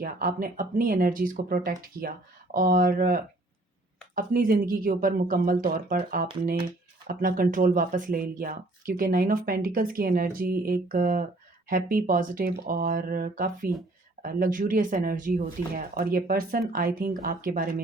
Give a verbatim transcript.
किया, आपने अपनी एनर्जीज़ को प्रोटेक्ट किया और अपनी ज़िंदगी के ऊपर मुकम्मल तौर पर आपने अपना कंट्रोल वापस ले लिया। क्योंकि नाइन ऑफ पेंटिकल्स की एनर्जी एक हैप्पी, पॉजिटिव और काफ़ी लग्जूरियस एनर्जी होती है और ये पर्सन आई थिंक आपके बारे में